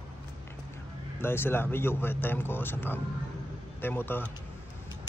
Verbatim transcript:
Đây sẽ là ví dụ về tem của sản phẩm, tem motor.